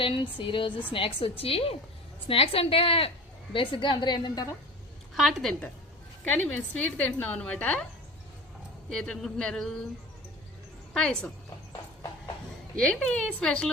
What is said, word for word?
Friends ఈరోజు snacks వచ్చి snacks అంటే బేసిక్గా అందరూ ఏం తింటారా హాట్ తింటారు కానీ మేము స్వీట్ తింటున్నాం అనమాట. ఏంటనుకుంటున్నారు? పాయసం. ఏంటి స్పెషల్?